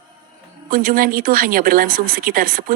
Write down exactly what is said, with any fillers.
Kunjungan itu hanya berlangsung sekitar sepuluh